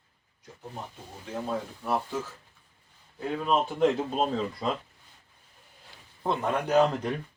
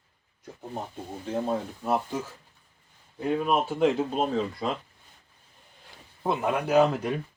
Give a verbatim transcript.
Çöpe mahtu buldayamıyorduk. Ne yaptık? Elimin altındaydı. Bulamıyorum şu an. Bunlara devam edelim.